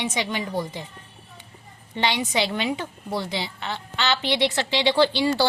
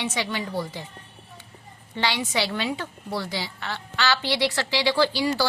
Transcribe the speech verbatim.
Line segment बोलते हैं, line segment बोलते हैं। आ, आप ये देख सकते हैं, देखो इन दोनों